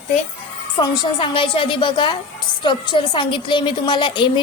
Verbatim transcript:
ते फंक्शन सांगायच्या आधी बघा स्ट्रक्चर सांगितले मी तुम्हाला एम